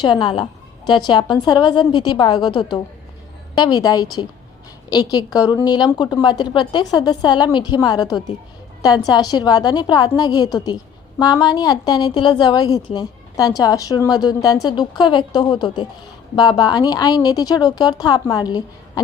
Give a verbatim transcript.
क्षण आला ज्याची आपण सर्वजण भीती बाळगत होतो, त्या विदाईची। एक एक करून नीलम कुटुंबातील प्रत्येक सदस्याला मिठी मारत होती, त्यांचे आशीर्वाद आणि प्रार्थना घेत होती। मामा आणि आत्याने तिला जवळ घेतले, त्यांच्या अश्रूंमधून त्यांचे दुःख व्यक्त होत होते। बाबा आणि आईने तिच्या डोक्यावर थाप मारली